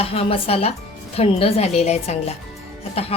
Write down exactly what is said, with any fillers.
हा मसाला थंड झालेला आहे चांगला. आता हा